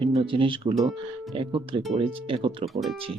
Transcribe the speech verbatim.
ভিন্ন জিনিসগুলো একত্রে করে একত্র করেছি।